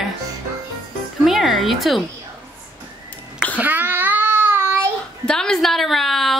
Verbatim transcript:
Come here, you too. Hi. Dom is not around.